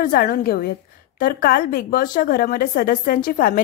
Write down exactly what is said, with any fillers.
जाणून घेऊयात. तर काल बिग बॉसच्या घरामध्ये सदस्यांची फॅमिली